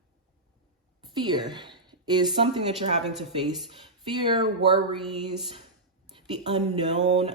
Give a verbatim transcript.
Fear is something that you're having to face. Fear, worries, the unknown,